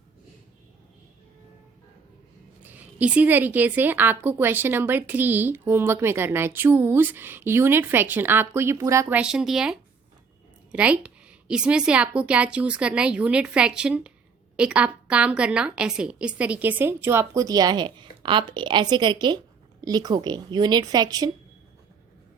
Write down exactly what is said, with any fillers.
इसी तरीके से आपको क्वेश्चन नंबर थ्री होमवर्क में करना है। Choose unit fraction. आपको ये पूरा क्वेश्चन दिया है, राइट। इसमें से आपको क्या चूज करना है, यूनिट फ्रैक्शन। एक आप काम करना ऐसे, इस तरीके से जो आपको दिया है आप ऐसे करके लिखोगे यूनिट फ्रैक्शन,